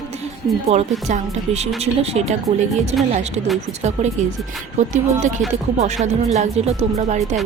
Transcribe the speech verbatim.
বরফের চাংটা বেশি ছিল, সেটা গলে গিয়েছিল, লাস্টে দই ফুচকা করে খেয়েছি। সত্যি বলতে খেতে খুব অসাধারণ লাগছিলো। তোমরা বাড়িতে